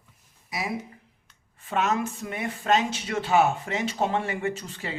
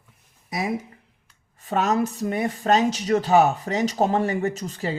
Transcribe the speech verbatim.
and France में French जो था, फ्रेंच कॉमन लैंग्वेज चूज किया गया